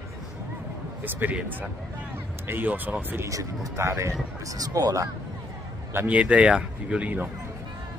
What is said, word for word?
esperienza e io sono felice di portare questa scuola, la mia idea di violino